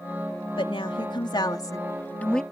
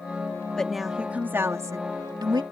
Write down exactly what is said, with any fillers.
But now here comes Allison, and we